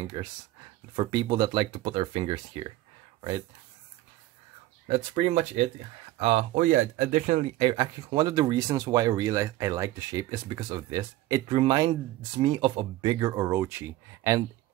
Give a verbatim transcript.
fingers. For people that like to put our fingers here, right? That's pretty much it. Uh, oh yeah, additionally, I actually, one of the reasons why I realized I like the shape is because of this. It reminds me of a bigger Orochi. And